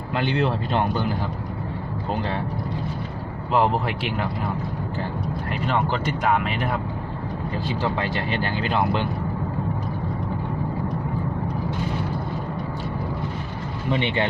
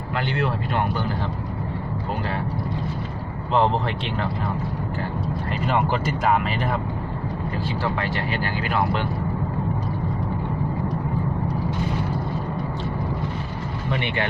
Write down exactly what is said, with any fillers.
มารีวิวให้พี่น้องเบิ่งนะครับผมก็บอกบ่ค่อยเก่งนะพี่น้องก็ให้พี่น้องกดติดตามให้นะครับเดี๋ยวคลิปต่อไปจะเฮ็ดอย่างให้พี่น้องเบิ่งเมื่อนี้ก็